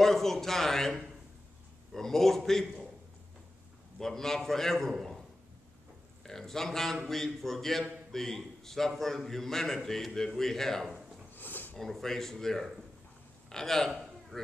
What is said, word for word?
Joyful time for most people, but not for everyone. And sometimes we forget the suffering humanity that we have on the face of the earth. I got